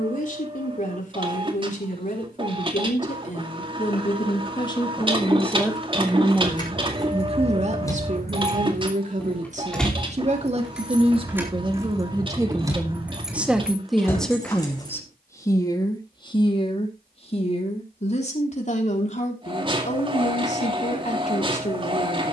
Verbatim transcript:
Her wish had been gratified when she had read it from beginning to end, when vivid impression was left on her mind. In the cooler atmosphere, her mind recovered itself. She recollected the newspaper that Herbert had taken from her. Second, the answer comes. Hear, hear, hear. Listen to thine own heartbeat, O young seeker after external reality.